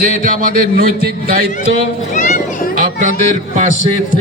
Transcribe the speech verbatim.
যে এটা আমাদের নৈতিক দায়িত্ব আপনাদের পাশে